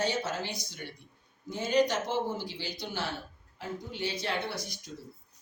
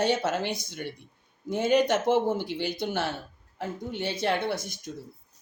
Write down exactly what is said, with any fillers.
దయ పరమేశ్వరుడిది. నేనే తపోభూమికి వెళ్తున్నాను అంటూ లేచాడు వశిష్ఠుడు.